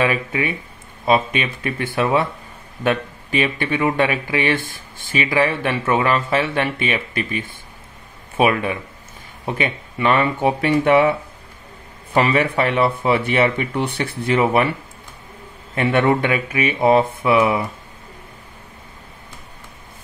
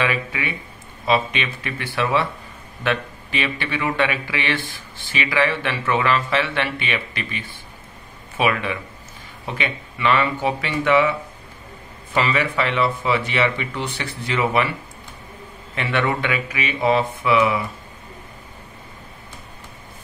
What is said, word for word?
directory of T F T P server. The T F T P root directory is C drive, then program file, then T F T P folder. Okay, now I am copying the firmware file of uh, G R P two six zero one in the root directory of uh,